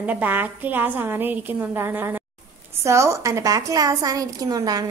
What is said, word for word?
എൻ്റെ ബാക്കിൽ ആ സാധനം ഇരിക്കുന്നുണ്ടാണ് സോ എൻ്റെ ബാക്കിൽ ആ സാധനം ഇരിക്കുന്നുണ്ടാണ്